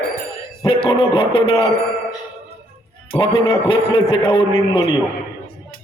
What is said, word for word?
যে কোনো ঘটনার ঘটনা ঘটলে সেটাও নিন্দনীয়।